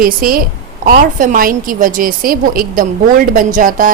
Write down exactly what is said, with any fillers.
से और फेमाइन की वजह से वो एकदम बोल्ड बन जाता है।